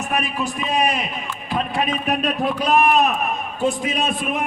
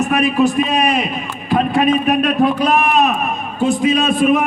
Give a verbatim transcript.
कुस्ती आहे खणखणीत दंड ठोकला कुस्तीला सुरुवात